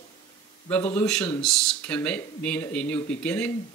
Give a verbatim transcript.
Revolutions can mean a new beginning,